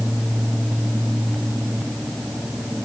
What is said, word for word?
(no speech)